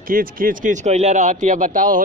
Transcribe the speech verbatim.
खींच खींच खींच कोयला रहती है बताओ।